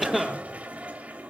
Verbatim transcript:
(no speech)